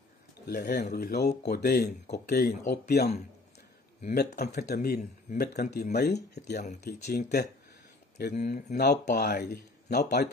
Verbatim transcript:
leheng ruilo codeine cocaine opium methamphetamine met kan ti mai hetiang ti ching te in now pai now pai